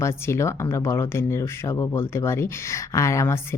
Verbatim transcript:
পাচ্ছিল, আমরা বড়দিনের উৎসবও বলতে পারি। আর আমার